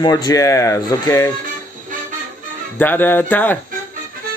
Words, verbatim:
More jazz, okay? Da da da.